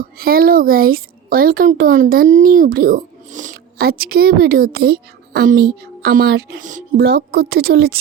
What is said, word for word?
Hello guys, welcome to another new video. আজকের ভিডিওতে আমি আমার ব্লগ করতে চলেছি